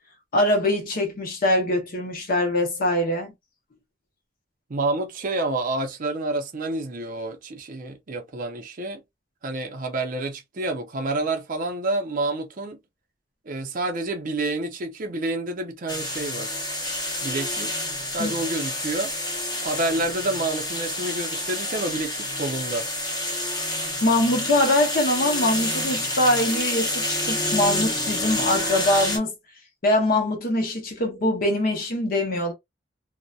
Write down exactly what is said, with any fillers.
Arabayı çekmişler, götürmüşler vesaire. Mahmut şey ama ağaçların arasından izliyor o çi- şey, yapılan işi. Hani haberlere çıktı ya bu kameralar falan da Mahmut'un e, sadece bileğini çekiyor. Bileğinde de bir tane şey var. Bileklik. Sadece o gözüküyor. Haberlerde de Mahmut'un resmini gösterirken o bileklik kolunda. Mahmut'u ararken ama Mahmut'un hiçbir aile üyesi çıkıp Mahmut bizim akrabamız veya Mahmut'un eşi çıkıp bu benim eşim demiyor.